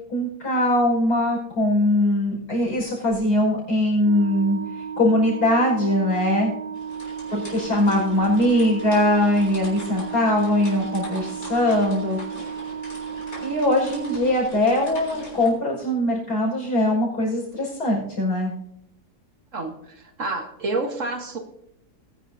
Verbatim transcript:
com calma, com e isso faziam em comunidade, né, porque chamavam uma amiga e ali sentavam e iam conversando. E hoje em dia até uma compra no mercado já é uma coisa estressante, né. Não, ah, eu faço